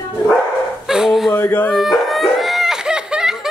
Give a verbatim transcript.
Oh my god.